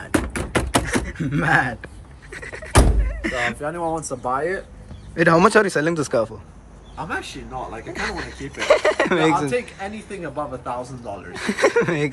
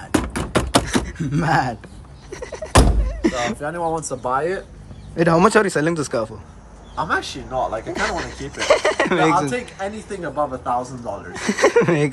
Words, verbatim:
Mad. So if anyone wants to buy it. Wait, how much are you selling this car for? I'm actually not. Like, I kind of want to keep it. No, I'll take anything above a thousand dollars.